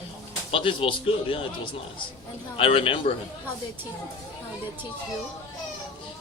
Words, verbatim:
But it was good. Yeah, it was nice. And how I remember it. How they teach? How they teach you?